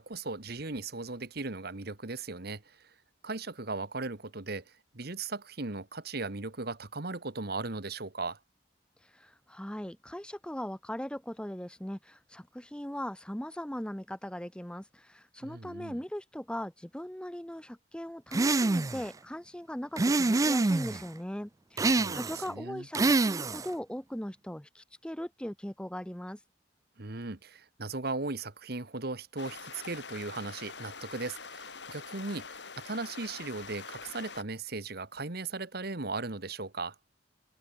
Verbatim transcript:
こそ自由に想像できるのが魅力ですよね。解釈が分かれることで美術作品の価値や魅力が高まることもあるのでしょうか？はい。解釈が分かれることでですね、作品は様々な見方ができます。そうんうのため、ん。見る人が自分なりの百見を楽しめて、関心が長く続きやすいんですよね。謎が多いですね。作品ほど多くの人を引きつけるっていう傾向があります。うん。謎が多い作品ほど人を引きつけるという話、納得です。逆に、新しい資料で隠されたメッセージが解明された例もあるのでしょうか？